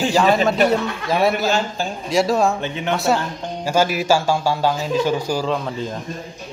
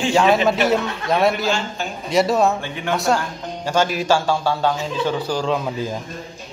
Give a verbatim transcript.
Yang lain mah diem, yang lain diem. Dia doang. Masa yang tadi ditantang-tantangin disuruh-suruh sama dia.